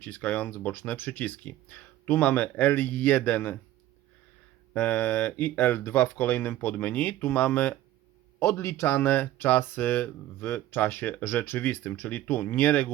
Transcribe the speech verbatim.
wciskając boczne przyciski. Tu mamy L jeden i L dwa w kolejnym podmenu. Tu mamy odliczane czasy w czasie rzeczywistym, czyli tu nie regulujemy